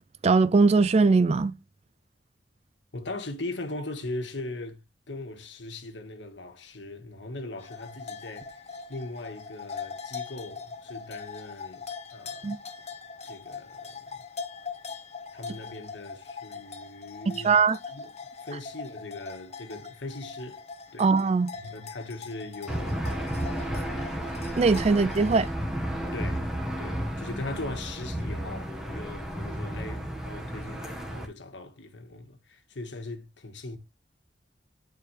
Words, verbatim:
找的工作顺利吗？我当时第一份工作其实是跟我实习的那个老师，然后那个老师他自己在另外一个机构是担任呃这个他们那边的属于 H R。分析的这个这个分析师，对，哦，那他就是有内推的机会。对对，就是跟他做完实习以后，我就我说哎，我推荐他，就找到我第一份工作，所以算是挺幸